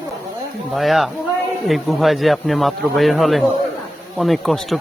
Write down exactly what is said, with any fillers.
ভাইয়া, এই গুহায় যে আপনি মাত্র বের হলেন, অনেক কষ্ট